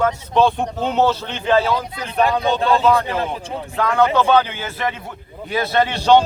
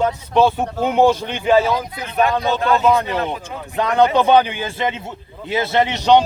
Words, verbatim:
w sposób umożliwiający zanotowaniu. Zanotowaniu, jeżeli, jeżeli rząd